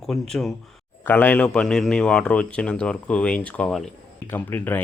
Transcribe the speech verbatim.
కొంచెం కళాయిలో పన్నీర్ని వాటర్ వచ్చినంత వరకు వేయించుకోవాలి. Complete dry